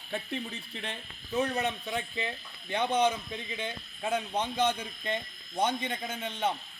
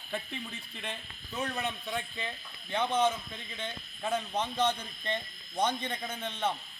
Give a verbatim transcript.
கட்டி முடித்திட, தொழில்வளம் சிறக்க, வியாபாரம் பெருகிட, கடன் வாங்காதிருக்க, வாங்கின கடன் எல்லாம்